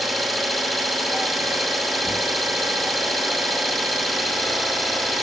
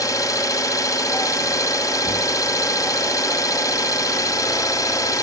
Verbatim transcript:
(no speech)